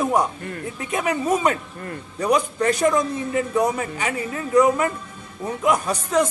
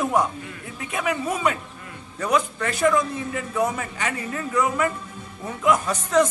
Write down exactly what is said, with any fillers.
हुआ, it became a movement. There was pressure on the Indian government and Indian government उनको हंसते